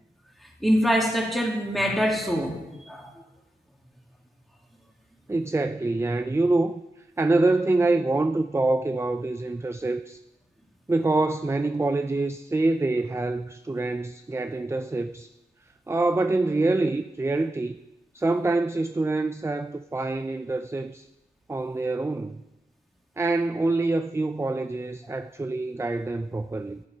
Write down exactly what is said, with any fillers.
Infrastructure matters so. Exactly. And you know, another thing I want to talk about is internships because many colleges say they help students get internships. Uh, but in really, reality, sometimes students have to find internships on their own, and only a few colleges actually guide them properly.